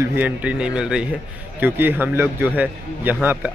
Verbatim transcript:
भी एंट्री नहीं मिल रही है, क्योंकि हम लोग जो है यहाँ पे